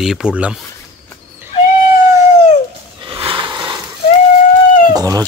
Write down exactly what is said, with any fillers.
এই পড়লাম ঘন